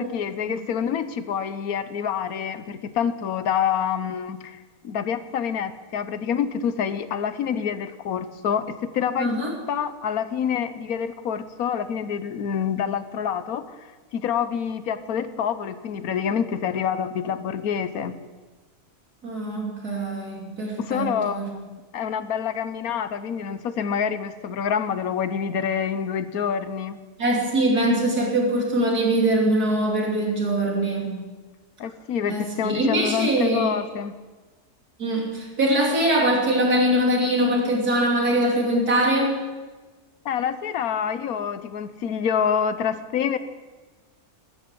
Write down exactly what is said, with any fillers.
chiese che secondo me ci puoi arrivare, perché tanto da, da Piazza Venezia praticamente tu sei alla fine di Via del Corso e se te la fai uh-huh. tutta alla fine di Via del Corso, alla fine del, dall'altro lato, ti trovi Piazza del Popolo e quindi praticamente sei arrivato a Villa Borghese. Ah, ok, perfetto. Solo è una bella camminata, quindi non so se magari questo programma te lo vuoi dividere in due giorni. Eh sì, penso sia più opportuno dividermelo per due giorni. Eh sì, perché eh stiamo sì. dicendo Invece... tante cose. Mm. Per la sera qualche localino carino, qualche zona magari da frequentare? Eh, la sera io ti consiglio Trastevere